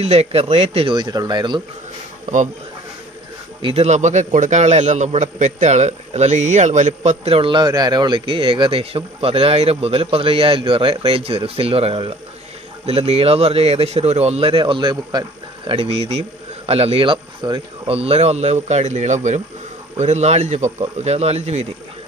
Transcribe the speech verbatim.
ഇതിൻ്റെയൊക്കെ റേറ്റ് ചോദിച്ചിട്ടുണ്ടായിരുന്നു. അപ്പം ഇത് നമുക്ക് കൊടുക്കാനുള്ള എല്ലാം നമ്മുടെ പെറ്റാണ്. എന്നാലും ഈ വലിപ്പത്തിലുള്ള ഒരു അരവളിക്ക് ഏകദേശം പതിനായിരം മുതൽ പതിനയ്യായിരം രൂപ വരെ റേഞ്ച് വരും സിൽവർ അരവള. ഇതിൻ്റെ നീളം എന്ന് പറഞ്ഞാൽ ഏകദേശം ഒരു ഒന്നര ഒന്നേ മുക്കാൽ അടി വീതിയും അല്ല നീളം സോറി ഒന്നര ഒന്നേ മുക്കാൽ അടി നീളം വരും. ഒരു നാലിഞ്ച് പൊക്കം നാലിഞ്ച് വീതി